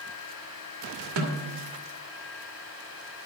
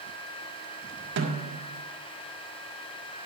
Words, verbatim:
(no speech)